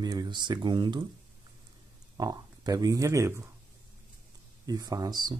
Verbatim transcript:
primeiro e o segundo, ó, pego em relevo e faço